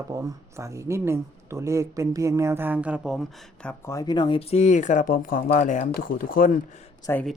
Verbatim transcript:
ครับผมฝากอีกนิดนึงตัวเลขเป็นเพียงแนวทางครับผมครับขอให้พี่น้อง เอฟ ซี ครับผมของบ่าวแหลมทุกคู่ทุกคนใส่วิ